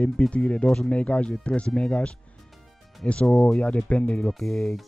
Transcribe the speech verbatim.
M P tres, dos megas, tres megas. Eso ya depende de lo que